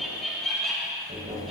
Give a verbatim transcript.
(no speech)